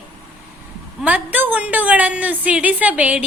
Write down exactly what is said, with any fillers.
ಮದ್ದುಗುಂಡುಗಳನ್ನು ಸಿಡಿಸಬೇಡಿ.